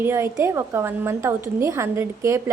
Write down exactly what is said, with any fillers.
video అయితే ఒక one month అవుతుంది హండ్రెడ్ కే